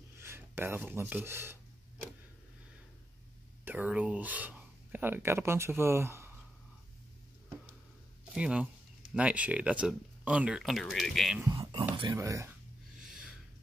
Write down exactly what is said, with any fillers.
Battle of Olympus. Turtles. Got, got a bunch of, uh, you know, Nightshade. That's an under underrated game. I don't know if anybody